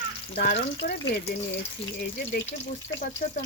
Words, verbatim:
দারুণ করে ভেজে নিয়েছি। এই যে দেখে বুঝতে পারছো তো